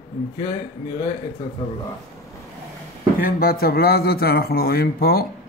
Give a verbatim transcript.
אם כן, נראה את הטבלה. כן, בטבלה הזאת אנחנו רואים פה